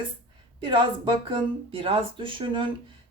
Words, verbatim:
Biraz bakın, biraz düşünün.